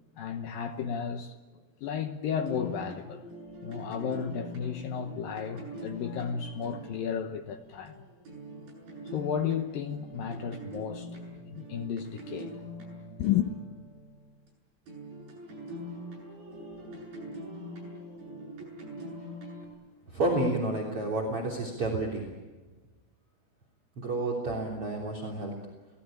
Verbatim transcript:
and happiness, like they are more valuable. You know, our definition of life, it becomes more clearer with the time. So what do you think matters most in, in this decade? For me, you know, like uh, what matters is stability, growth, and uh, emotional health.